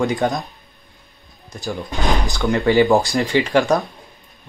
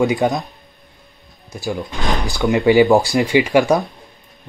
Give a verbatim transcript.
वो दिखा था। तो चलो इसको मैं पहले बॉक्स में फिट करता,